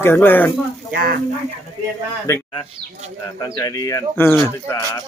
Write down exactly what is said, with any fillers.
แข็งแรงจ้าเด็กนะตั้งใจเรียนศึกษา